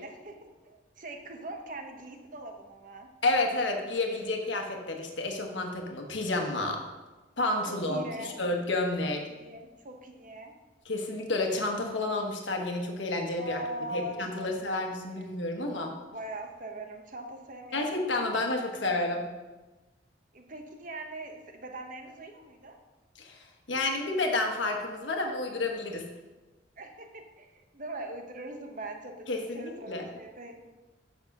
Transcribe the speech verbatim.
Şey kızın kendi giysi dolabı mı? Evet evet, giyebileceği kıyafetler işte eşofman takımı, pijama, pantolon, İyi. tişört, gömlek. İyi. Çok iyi. Kesinlikle öyle, çanta falan almışlar yeni, çok eğlenceli bir aktivite. Oo, Çantaları sever misin bilmiyorum ama. bayağı severim. Çanta sevmeyen Gerçekten mi? Ben de çok severim. E, Peki yani bedenleriniz uyuyor muydu? Yani bir beden farkımız var ama uydurabiliriz. Değil mi? Uydurursun bence de. Çok içeriz öyle Kesinlikle. şeyde.